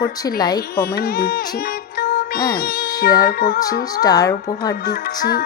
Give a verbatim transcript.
করছি, like comment দিচ্ছি, হ্যাঁ শেয়ার করছি, স্টার উপহার দিচ্ছি।